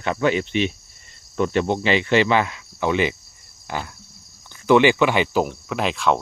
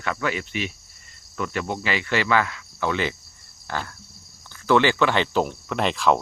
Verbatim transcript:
ครับว่า เอฟ ซี ต้นจะบกไงเคยมาเอาเลขอ่าตัวเลขเพิ่นให้ตรงเพิ่นให้เข้า